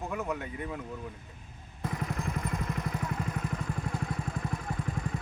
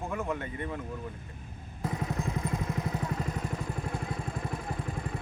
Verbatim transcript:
புகழும் வல்ல இறைவன் ஒருவனுக்கு.